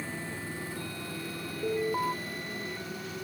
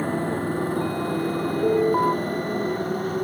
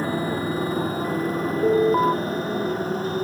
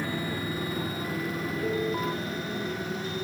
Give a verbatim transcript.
(no speech)